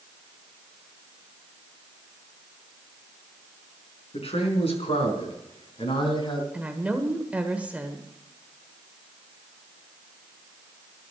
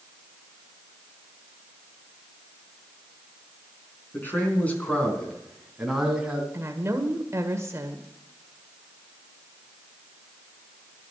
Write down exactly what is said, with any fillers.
The train was crowded, and I had And I've known you ever since.